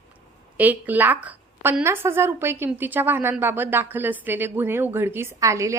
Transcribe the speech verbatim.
एक लाख पन्नास हजार रुपये किमतीच्या वाहनांबाबत दाखल असलेले गुन्हे उघडकीस आलेले